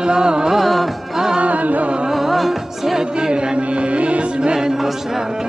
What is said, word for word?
Alo, alo, sjedirani iz meno šraga.